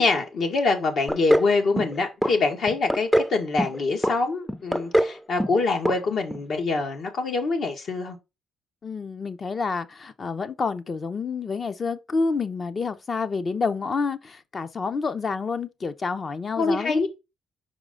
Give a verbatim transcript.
Nha, những cái lần mà bạn về quê của mình á, thì bạn thấy là cái cái tình làng nghĩa xóm, ừm, à, của làng quê của mình bây giờ nó có cái giống với ngày xưa hông? Ừm, mình thấy là, ờ, vẫn còn, kiểu, giống với ngày xưa. Cứ mình mà đi học xa về đến đầu ngõ a, cả xóm rộn ràng luôn, kiểu, chào hỏi nhau Ôi, ráo rít. hay!